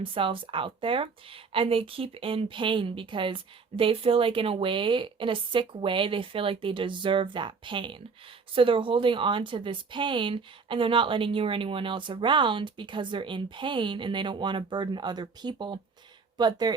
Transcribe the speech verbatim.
themselves out there, and they keep in pain because they feel like in a way, in a sick way, they feel like they deserve that pain. So they're holding on to this pain, and they're not letting you or anyone else around because they're in pain and they don't want to burden other people. But there